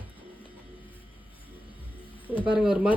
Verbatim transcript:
பாருங்க ஒரு மாதிரி